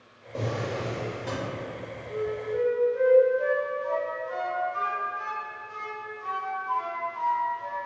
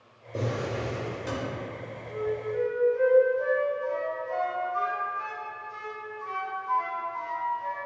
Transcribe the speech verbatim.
(no speech)